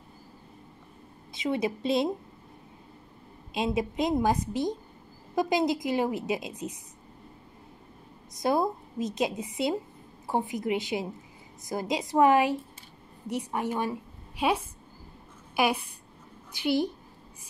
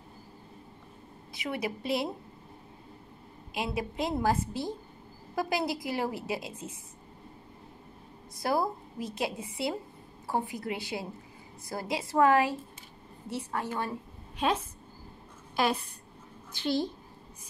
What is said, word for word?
through the plane, and the plane must be perpendicular with the axis. So we get the same configuration. So that's why this ion has S three